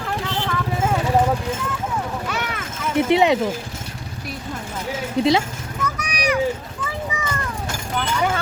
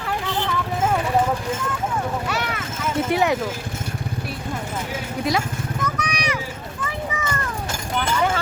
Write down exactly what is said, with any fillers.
कितीला आहे तो? कितीला?